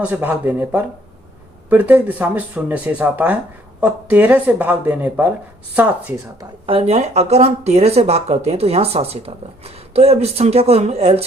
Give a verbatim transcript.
से भाग देने पर प्रत्येक दिशा में शून्य शेष आता है और तेरह से भाग देने पर सात शेष आता है। यानी अगर हम तेरह से भाग करते हैं तो यहाँ सात शेष आता है। तो अब इस संख्या को हम एल